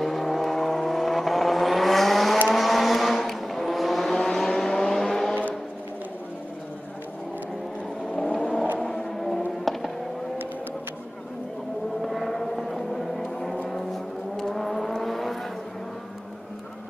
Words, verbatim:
(no speech)